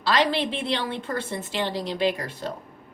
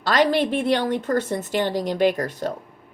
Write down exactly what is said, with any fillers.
I may be the only person standing in Bakersfield.